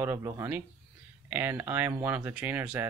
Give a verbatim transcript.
Of Lohani, and I am one of the trainers at